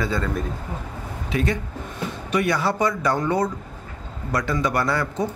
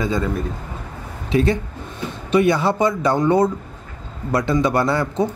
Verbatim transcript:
नज़र है मेरी, ठीक है। तो यहाँ पर डाउनलोड बटन दबाना है आपको।